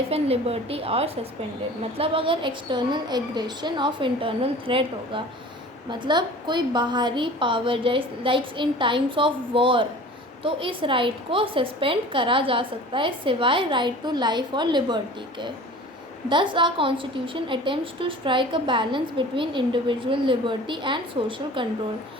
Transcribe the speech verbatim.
Life and liberty are suspended. मतलब अगर external aggression of internal threat होगा, मतलब कोई बाहरी पावर जैसे likes in times of war, तो इस राइट को सस्पेंड करा जा सकता है सिवाय राइट टू लाइफ और लिबर्टी के। Thus our constitution attempts to strike a balance between individual liberty and social control।